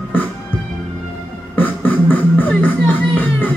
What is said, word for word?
很像耶。